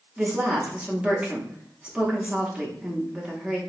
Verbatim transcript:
This last was from Bertram, spoken softly and with a hurried